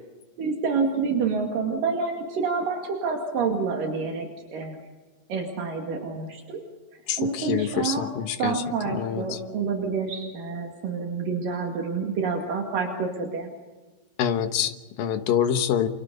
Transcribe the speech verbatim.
Müstehaslıydım o konuda. Yani, kiradan çok az fazla ödeyerek, eee, ev sahibi olmuştum. Ama Çok iyi tabii bir şu an fırsatmış daha gerçekten, evet. farklı olabilir. Eee, sanırım güncel durum biraz daha farklı tabii. Evet, evet, doğru söy